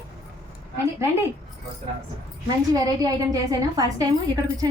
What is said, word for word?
రండి, మంచి variety item చేశాను. ఫస్ట్ టైం ఇక్కడ కూర్చొని